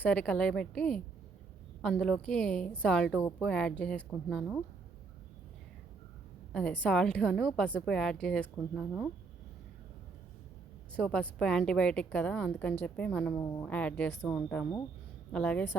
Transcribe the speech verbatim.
ఒకసారి కళాయి పెట్టి అందులోకి సాల్ట్ ఉప్పు యాడ్ చేసేసుకుంటున్నాను. అదే సాల్ట్ అను పసుపు యాడ్ చేసేసుకుంటున్నాను. సో పసుపు యాంటీబయాటిక్ కదా, అందుకని చెప్పి మనము యాడ్ చేస్తూ ఉంటాము. అలాగే